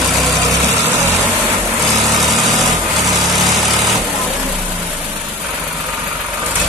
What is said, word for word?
(no speech)